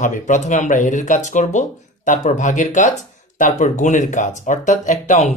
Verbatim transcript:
হবে। প্রথমে আমরা এর কাজ করব, তারপর ভাগের কাজ, তারপর গুণের কাজ, অর্থাৎ একটা অঙ্ক